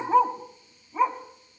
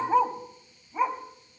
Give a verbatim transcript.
(no speech)